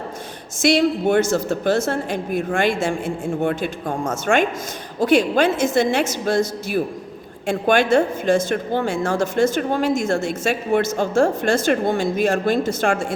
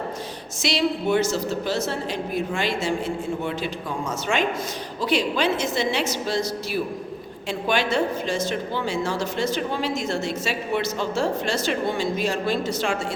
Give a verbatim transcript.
Same words of the person, and we write them in inverted commas, right? Okay, when is the next bus due? Inquired the flustered woman. Now the flustered woman, these are the exact words of the flustered woman. We are going to start the